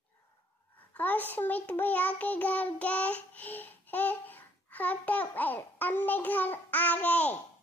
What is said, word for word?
और सुमित भैया के घर गए हैं, हमने घर आ गए।